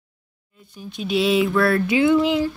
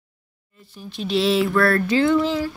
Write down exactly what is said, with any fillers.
And today we're doing